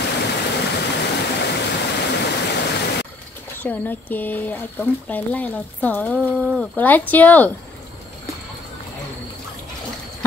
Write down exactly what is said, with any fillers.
Chờ nó chê ai cũng phải lấy là sợ có lấy chưa